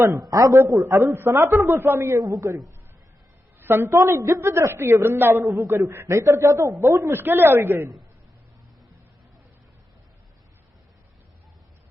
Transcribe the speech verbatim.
આ ગોકુળ આ બધું સનાતન ગોસ્વામીએ ઊભું કર્યું, સંતોની દિવ્ય દ્રષ્ટિએ વૃંદાવન ઊભું કર્યું, નહીતર ત્યાં તો બહુ જ મુશ્કેલી આવી ગયેલી.